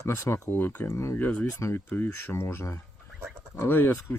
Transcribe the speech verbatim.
на смаколики. Ну, я, звісно, відповів, що можна. Але я